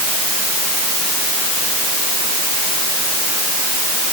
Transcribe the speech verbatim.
(no speech)